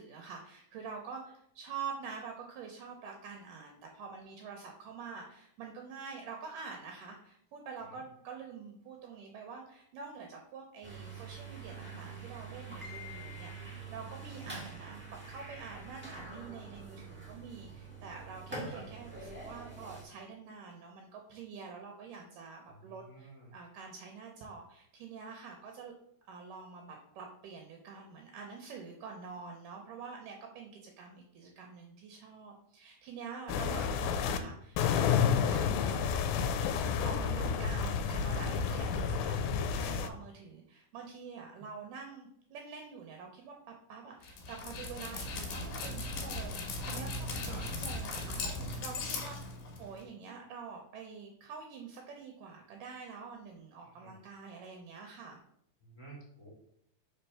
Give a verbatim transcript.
สืออะค่ะคือเราก็ชอบนะเราก็เคยชอบรักการอ่านแต่พอมันมีโทรศัพท์เข้ามามันก็ง่ายเราก็อ่านนะคะพูดไปเราก็อืมก็ลืมพูดตรงนี้ไปว่านอกเหนือจากพวกไอ้ Social Media ต่างๆที่เราเล่นหรือดูอยู่เนี่ยเราก็มีอ่านนะแบบเข้าไปอ่านนั่นอ่านนี่ในในมือถือก็มี แต่เราแค่เพียงแค่รู้สึกว่าพอใช้นานๆเนาะมันก็เพลียแล้วเราก็อยากจะแบบลดอืมอ่าการใช้หน้าจอทีเนี้ยค่ะก็จะอ่าลองมาแบบปรับเปลี่ยนโดยการเหมือนอ่านหนังสือก่อนนอนเนาะเพราะว่าเนี่ยก็เป็นกิจกรรมอีกกิจกรรมหนึ่งที่ชอบทีเนี้ยระหว่างวันอะค่ะออกกำลังกายทำอะไรแทนที่จะใช้จอมือถือบางทีอะเรานั่งเล่นๆอยู่เนี่ยเราคิดว่าแป๊บๆอะแต่พอดูเวลาอีกทีอ้าวเป็นชั่วโมงทีเนี้ยพอมันเป็นชั่วโมงอะเราก็คิดว่าโอ้โฮอย่างเงี้ยเราอะไปเข้ายิมเสียก็ดีกว่าก็ได้แล้วอะหนึ่งออกกำลังกายอะไรอย่างเงี้ยค่ะอืมโอ้โฮ